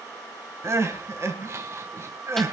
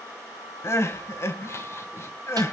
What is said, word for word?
(no speech)